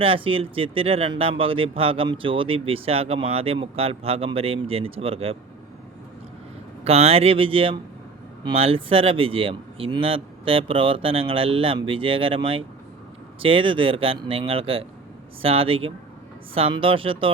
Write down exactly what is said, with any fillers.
രാശിയിൽ ചിത്തിര രണ്ടാം പകുതി ഭാഗം, ചോതി വിശാഖം ആദ്യ മുക്കാൽ ഭാഗം വരെയും ജനിച്ചവർക്ക് കാര്യവിജയം, മത്സര വിജയം, ഇന്നത്തെ പ്രവർത്തനങ്ങളെല്ലാം വിജയകരമായി ചെയ്തു തീർക്കാൻ നിങ്ങൾക്ക് സാധിക്കും. സന്തോഷത്തോടെ